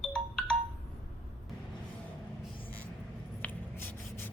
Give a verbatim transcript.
(no speech)